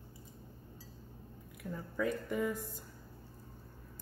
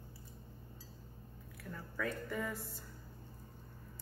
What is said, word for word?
Gonna break this.